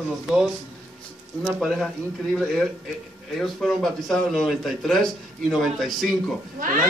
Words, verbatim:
Los dos, una pareja increíble. Ellos fueron bautizados en noventa y tres y noventa y cinco. Wow.